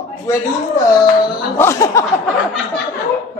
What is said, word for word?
Gue dulu.